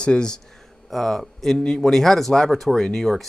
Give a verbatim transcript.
is uh, in when he had his laboratory in New York